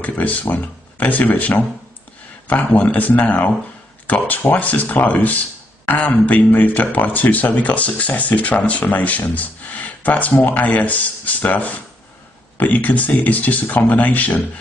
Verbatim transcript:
Look at this one. There's the original. That one has now got twice as close and been moved up by two. So we've got successive transformations. That's more A S stuff, but you can see it's just a combination.